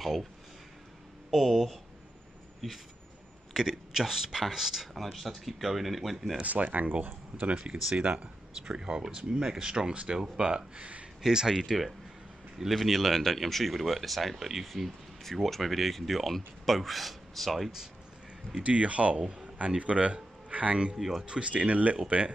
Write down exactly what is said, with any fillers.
hole, or you get it just past, and I just had to keep going and it went in at a slight angle. I don't know if you can see that. It's pretty horrible. It's mega strong still, but here's how you do it. You live and you learn, don't you? I'm sure you would have worked this out, but you can, if you watch my video, you can do it on both sides. You do your hole and you've got to hang, you got to twist it in a little bit